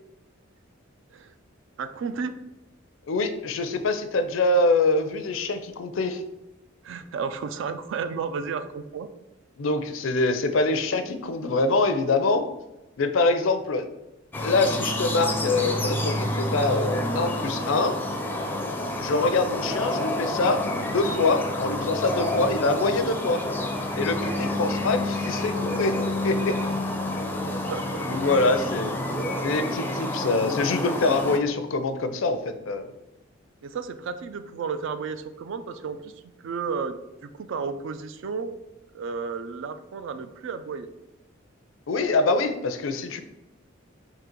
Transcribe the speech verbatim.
À compter? Oui, je sais pas si tu as déjà euh, vu des chiens qui comptaient. Alors, je trouve ça incroyable. Non, vas-y, raconte-moi. Donc, c'est c'est pas les chiens qui comptent vraiment, évidemment. Mais par exemple, là, si je te marque, euh, je sais pas, euh, un plus un, je regarde mon chien, je lui fais ça deux fois. En lui faisant ça deux fois, il va aboyer deux fois. Et le public pensera qu'il s'est compté. Voilà, c'est c'est des petits tips. euh, C'est juste de le faire aboyer sur commande comme ça, en fait. euh. Et ça, c'est pratique de pouvoir le faire aboyer sur commande parce qu'en plus, tu peux, euh, du coup, par opposition, euh, l'apprendre à ne plus aboyer. Oui, ah bah oui, parce que si tu